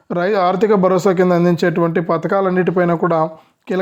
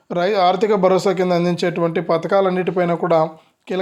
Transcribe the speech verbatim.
రై ఆర్థిక భరోసా కింద అందించేటువంటి పథకాలన్నిటిపైన కూడా